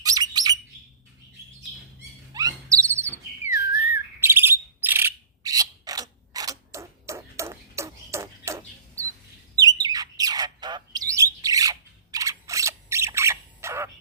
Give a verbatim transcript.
(no speech)